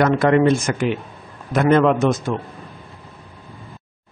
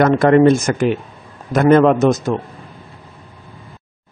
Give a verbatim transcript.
जानकारी मिल सके। धन्यवाद दोस्तों।